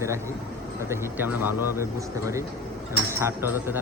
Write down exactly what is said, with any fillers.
রাখি যাতে হিটটা আমরা ভালোভাবে বুঝতে পারি এবং সারটাও যাতে